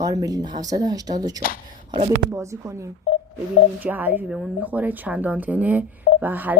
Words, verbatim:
چهار میلیون هفتصد و هشتاد و چهار. حالا بریم بازی کنیم ببینیم چه حریفی بهمون میخوره، چند آنتنه و هر